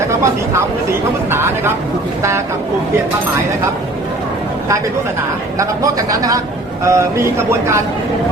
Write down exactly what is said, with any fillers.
นะครับว่าสีขาวคือสีพระพุทธศาสนานะครับแต่กับกลุ่มเปลี่ยนความหมายนะครับกลายเป็นพุทธศาสนานะครับนอกจากนั้นนะฮะมีกระบวนการ